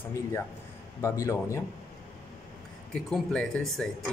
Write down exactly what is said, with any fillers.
famiglia Babilonia, che completa il setting